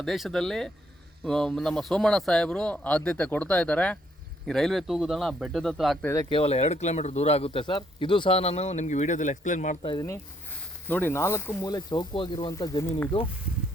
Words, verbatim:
ದೇಶದಲ್ಲಿ ನಮ್ಮ ಸೋಮಣ್ಣ ಸಾಹೇಬರು ಆದ್ಯತೆ ಕೊಡ್ತಾ ಇದ್ದಾರೆ. ಈ ರೈಲ್ವೆ ತೂಗುದಾಣ ಬೆಟ್ಟದ ಹತ್ರ ಆಗ್ತಾಯಿದೆ, ಕೇವಲ ಎರಡು ಕಿಲೋಮೀಟ್ರ್ ದೂರ ಆಗುತ್ತೆ ಸರ್. ಇದು ಸಹ ನಾನು ನಿಮಗೆ ವಿಡಿಯೋದಲ್ಲಿ ಎಕ್ಸ್ಪ್ಲೇನ್ ಮಾಡ್ತಾ ಇದ್ದೀನಿ. ನೋಡಿ, ನಾಲ್ಕು ಮೂಲೆ ಚೌಕವಾಗಿರುವಂಥ ಜಮೀನು ಇದು.